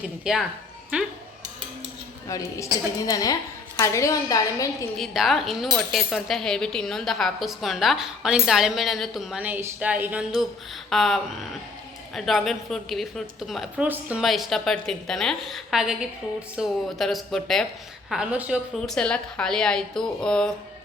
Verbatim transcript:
ತಿಂತೀಯಾ? ಹ್ಞೂ ನೋಡಿ ಇಷ್ಟು ತಿಂದಿದ್ದಾನೆ. ಆಲ್ರೆಡಿ ಒಂದು ದಾಳಿಂಬೆ ತಿಂದಿದ್ದ, ಇನ್ನೂ ಹೊಟ್ಟೆ ಹಸು ಅಂತ ಹೇಳಿಬಿಟ್ಟು ಇನ್ನೊಂದು ಹಾಕಿಸ್ಕೊಂಡ. ಅವನಿಗೆ ದಾಳಿಂಬೆ ಅಂದರೆ ತುಂಬಾ ಇಷ್ಟ. ಇನ್ನೊಂದು ಡ್ರಾಗನ್ ಫ್ರೂಟ್, ಕಿವಿ ಫ್ರೂಟ್ ತುಂಬ ಫ್ರೂಟ್ಸ್ ತುಂಬ ಇಷ್ಟಪಟ್ಟು ತಿಂತಾನೆ. ಹಾಗಾಗಿ ಫ್ರೂಟ್ಸು ತರಿಸ್ಬಿಟ್ಟೆ. ಆಲ್ಮೋಸ್ಟ್ ಇವಾಗ ಫ್ರೂಟ್ಸ್ ಎಲ್ಲ ಖಾಲಿ ಆಯಿತು.